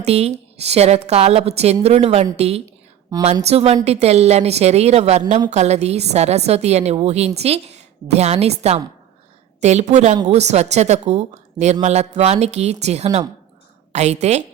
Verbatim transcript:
శరత్కాలపు చంద్రుని వంటి మంచు వంటి తెల్లని శరీర వర్ణం కలది సరస్వతి అని ఊహించి ధ్యానిస్తాం. తెలుపు రంగు స్వచ్ఛతకు, నిర్మలత్వానికి చిహ్నం. అయితే